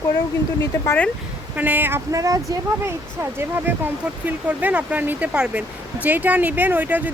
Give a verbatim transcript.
করেও কিন্তু নিতে পারেন। মানে আপনারা যেভাবে ইচ্ছা যেভাবে কমফোর্ট ফিল করবেন আপনারা নিতে পারবেন। যেটা নেবেন ওইটা যদি